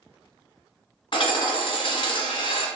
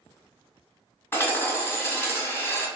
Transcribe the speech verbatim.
(no speech)